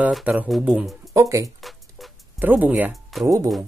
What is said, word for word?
terhubung. Oke, terhubung ya, terhubung.